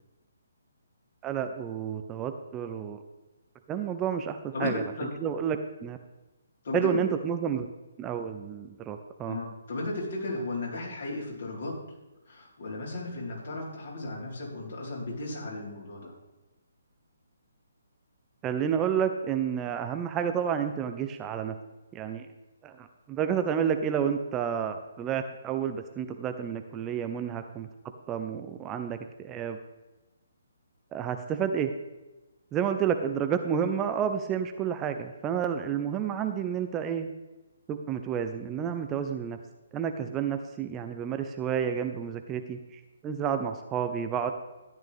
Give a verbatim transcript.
قلق وتوتر و فكان الموضوع مش أحسن طب حاجة، أنت عشان كده طب باقول لك إن طب حلو إن أنت تفتكر تنظّم من أول الدراسة، آه. آه، طب أنت تفتكر هو النجاح الحقيقي في الدرجات والّا مثلًا في إنك تعرف تحافظ على نَفْسك وأنت أصلًا بتسعى للموضوع ده؟ خلّيني أقول لك إن أهم حاجة طبعًا أنت ما تجيش على نَفْسك، يعني آآ الدرجات هتعمل لك إيه لو أنت طلعت الأول بس أنت طلعت من الكلية مُنهك ومتحطّم وعندك اكتئاب، هتستفاد إيه؟ زي ما قُلت لك الدرجات مهمة آه، بس هي مش كل حاجة، فأنا ال المهم عندي إن أنت إيه، تبقى متوازن، إن أنا أعمل توازن لنَفْسي، أنا كسبان نَفْسي يعني بامارس هواية جنب مذاكرتي، بانزل أقعد مع أصحابي، باقعد